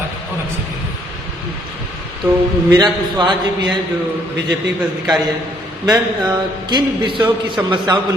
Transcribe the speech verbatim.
और रख सकेंगे। तो मीरा कुशवाहा जी भी हैं जो बीजेपी के अधिकारी हैं। मैम, किन विषयों की समस्याओं को